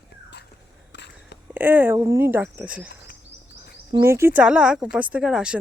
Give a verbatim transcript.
এ অমনি ডাকতেছে। মেয়ে কি চালাক, উপাস থেকে আর আসে